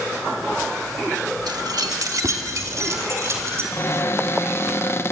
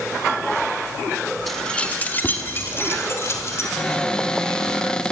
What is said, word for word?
(no speech)